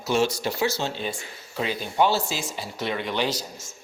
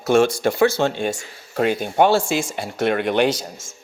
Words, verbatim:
includes the first one is creating policies and clear regulations.